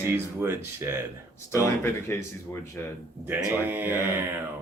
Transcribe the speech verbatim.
Casey's Woodshed. Still ain't been to Casey's Woodshed. Damn. So I, yeah.